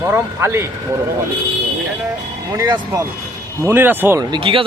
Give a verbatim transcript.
গরম আলী মনিরাজ ফল মনিরাজ ফল কি গাছ?